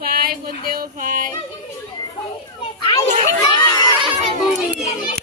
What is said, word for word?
Bye, Bundeo, bye.